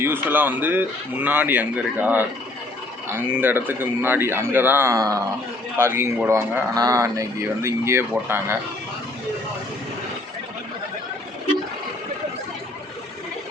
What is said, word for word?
யூஸ்வலாக வந்து முன்னாடி அங்கே இருக்கா அந்த இடத்துக்கு முன்னாடி அங்கே தான் பார்க்கிங் போடுவாங்க. ஆனால் அன்னைக்கு வந்து இங்கேயே போட்டாங்க.